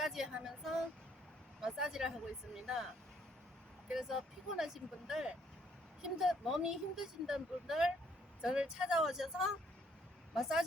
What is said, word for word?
마사지 하면서 마사지를 하고 있습니다. 그래서 피곤하신 분들, 힘들, 몸이 힘드신 분들 저를 찾아오셔서 마사지